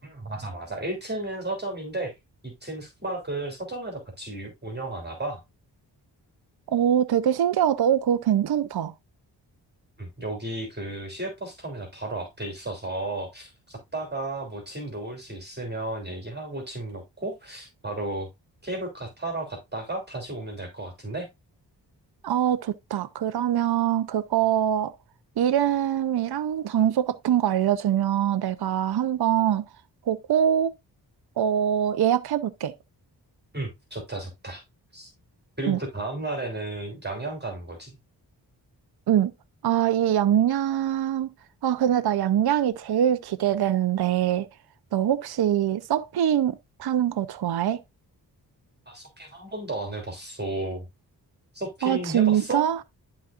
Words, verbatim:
음, 맞아, 맞아. 일 층은 서점인데 이 층 숙박을 서점에서 같이 운영하나 봐. 어, 되게 신기하다. 어, 그거 괜찮다. 음, 여기 그 시외버스 터미널 바로 앞에 있어서 갔다가 뭐 짐 놓을 수 있으면 얘기하고 짐 놓고 바로 케이블카 타러 갔다가 다시 오면 될 것 같은데? 어, 좋다. 그러면 그거 이름이랑 장소 같은 거 알려주면 내가 한번 보고, 어, 예약해볼게. 응, 좋다, 좋다. 그리고 응, 그 다음 날에는 양양 가는 거지. 응. 아, 이 양양, 아, 근데 나 양양이 제일 기대되는데, 너 혹시 서핑 타는 거 좋아해? 나 서핑 한 번도 안 해봤어. 아, 서핑 해봤어? 진짜?